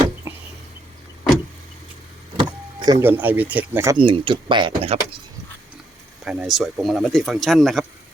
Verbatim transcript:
เครื่องยนต์ ไอ วี ที อี ซี นะครับ หนึ่งจุดแปด นะครับภายในสวยโปร่งมัลติฟังก์ชันนะครับ